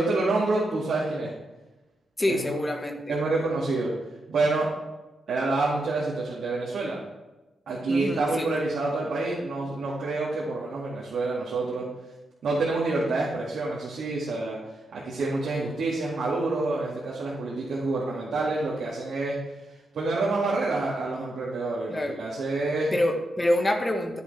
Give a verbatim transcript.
Yo te lo nombro, tú sabes quién es. Sí, seguramente. Es muy reconocido. Bueno, él hablaba mucho de la situación de Venezuela. Aquí mm, está muy sí. polarizado todo el país. No, no creo que por lo menos Venezuela, nosotros, no tenemos libertad de expresión. Eso sí, o sea, aquí sí hay muchas injusticias. Maduro, en este caso las políticas gubernamentales, lo que hacen es ponerle más barreras a, a los emprendedores. Claro. Lo que hace es... pero, pero una pregunta.